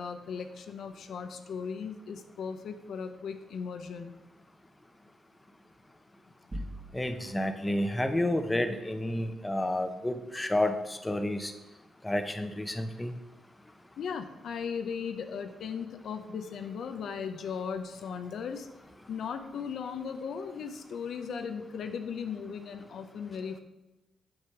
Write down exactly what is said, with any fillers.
A collection of short stories is perfect for a quick immersion. Exactly. Have you read any uh, good short stories collection recently? Yeah, I read uh, tenth of December by George Saunders not too long ago. His stories are incredibly moving and often very